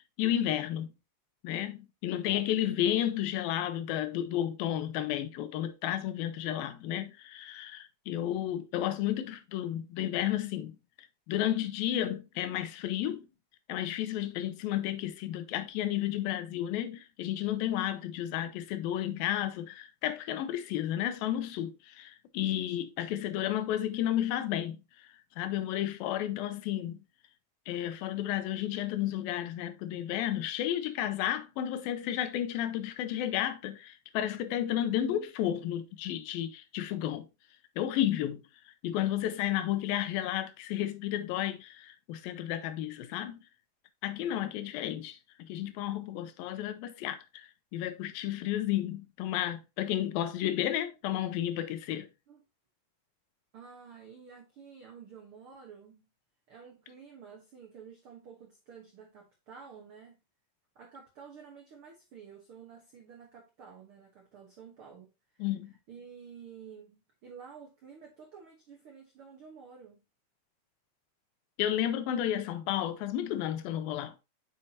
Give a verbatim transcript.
E o inverno, né? E não tem aquele vento gelado da, do, do outono também, que o outono traz um vento gelado, né? Eu, eu gosto muito do, do, do inverno, assim. Durante o dia é mais frio, é mais difícil a gente se manter aquecido aqui, aqui a nível de Brasil, né? A gente não tem o hábito de usar aquecedor em casa, até porque não precisa, né? Só no sul. E aquecedor é uma coisa que não me faz bem, sabe? Eu morei fora, então, assim, é, fora do Brasil, a gente entra nos lugares na época do inverno, cheio de casaco. Quando você entra, você já tem que tirar tudo e ficar de regata, que parece que está entrando dentro de um forno de, de, de fogão. É horrível. E quando você sai na rua, aquele ar gelado que se respira, dói o centro da cabeça, sabe? Aqui não, aqui é diferente. Aqui a gente põe uma roupa gostosa e vai passear. E vai curtir o friozinho. Tomar, para quem gosta de beber, né? Tomar um vinho para aquecer. Ah, e aqui onde eu moro, é um clima, assim, que a gente está um pouco distante da capital, né? A capital geralmente é mais fria. Eu sou nascida na capital, né? Na capital de São Paulo. Hum. E, e lá o clima é totalmente diferente de onde eu moro. Eu lembro quando eu ia a São Paulo, faz muitos anos que eu não vou lá.